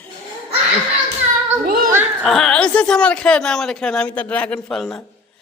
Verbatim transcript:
আমার খায় না আমার খায় না আমি তার ড্রাগন ফল না